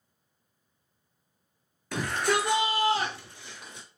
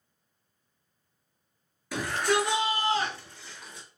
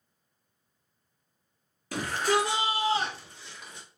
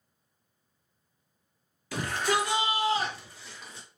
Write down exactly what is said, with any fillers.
Come on!